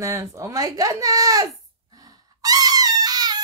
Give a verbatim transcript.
Oh my goodness!